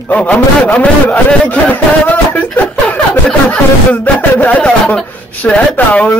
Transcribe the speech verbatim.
Oh, I'm alive, I'm alive, I didn't kill him. I thought Chris was dead. I thought, shit, I thought I was